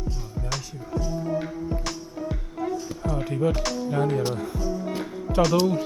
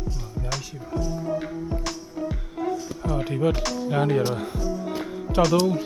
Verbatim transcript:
အများကြီးရှိပါတယ်ဟောဒီဘက်လမ်းတွေကတော့ကြောက်တုံး